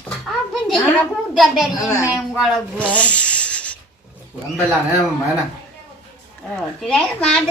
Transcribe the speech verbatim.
Apa dia aku udah dari memang kalau gue. Ambil lah, mana? Oh, tidak ada.